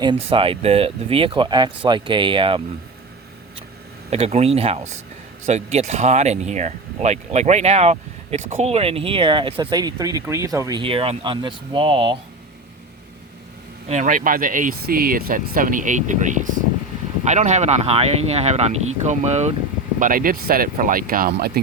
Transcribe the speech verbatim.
inside. The the vehicle acts like a um, like a greenhouse, so it gets hot in here. Like like right now, it's cooler in here. It says eighty-three degrees over here on on this wall, and then right by the A C, it's at seventy-eight degrees. I don't have it on high or anything. I have it on eco mode, but I did set it for like um I think.